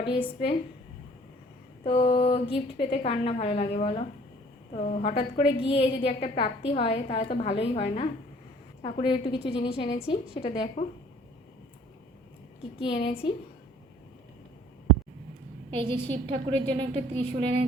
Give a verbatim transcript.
Body spray. তো gift পেতে কার না ভালো লাগে বলো? তো হঠাৎ করে গিয়ে যদি একটা প্রাপ্তি হয় তাহলে তো ভালোই হয় না। ঠাকুরের একটু কিছু জিনিস এনেছি, সেটা দেখো কী কী এনেছি। এই যে শিব ঠাকুরের জন্য একটু ত্রিশূল এনেছি।